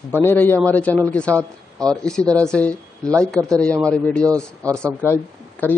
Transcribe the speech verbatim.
बने रहिए हमारे चैनल के साथ और इसी तरह से लाइक करते रहिए हमारे वीडियोस और सब्सक्राइब करिए।